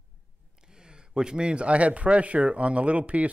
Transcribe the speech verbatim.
which means I had pressure on the little piece